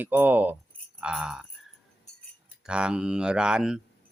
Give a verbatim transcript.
ก็อ่าทางร้าน